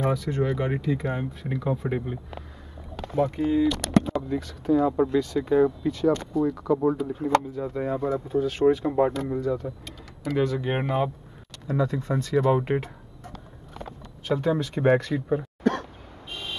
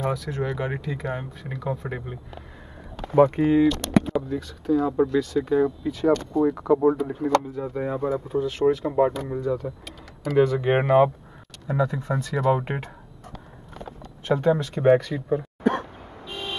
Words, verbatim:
यहाँ से जो है गाड़ी ठीक है, आई एम सीटिंग कंफर्टेबली। बाकी आप देख सकते हैं यहाँ पर बेसिक है, पीछे आपको एक कप होल्डर देखने को मिल जाता है, यहाँ पर आपको थोड़ा सा स्टोरेज कंपार्टमेंट मिल जाता है, and there is a gear knob and nothing fancy about it. चलते हैं हम इसकी बैक सीट पर।